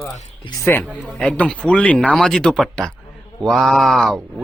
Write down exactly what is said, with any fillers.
দেখছেন একদম ফুললি নামাজি দোপাট্টা। ওয়াও।